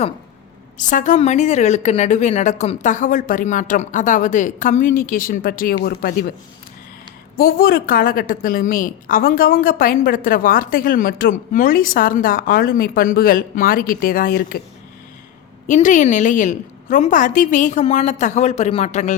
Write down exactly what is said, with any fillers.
சக மனிதர்களுக்கு நடுவே நடக்கும் தகவல் பரிமாற்றம், அதாவது கம்யூனிகேஷன் பற்றிய ஒரு பதிவு. ஒவ்வொரு காலகட்டத்திலுமே அவங்கவங்க பயன்படுத்துகிற வார்த்தைகள் மற்றும் மொழி சார்ந்த ஆளுமை பண்புகள் மாறிக்கிட்டே தான் இருக்குது. இன்றைய நிலையில் ரொம்ப அதிவேகமான தகவல் பரிமாற்றங்கள்